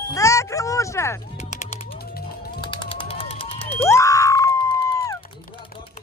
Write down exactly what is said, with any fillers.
देख लूट